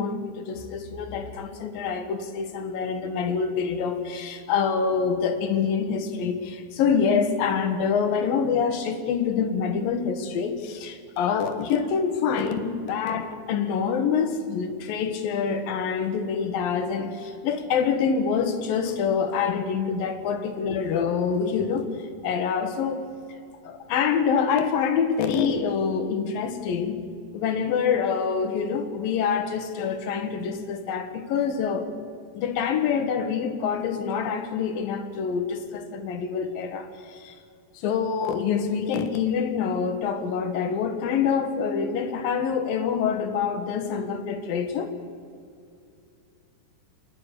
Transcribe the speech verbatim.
want me to discuss, you know, that comes under, I would say, somewhere in the medieval period of uh, the Indian history. So yes, and uh, whenever we are shifting to the medieval history, uh, you can find that enormous literature and the Vedas and like everything was just uh, added into that particular uh, you know era. So and uh, I find it very uh, interesting whenever uh, you know we are just uh, trying to discuss that, because uh, the time period that we've got is not actually enough to discuss the medieval era. So yes, we can even uh, talk about that. What kind of uh, like have you ever heard about the Sangam literature?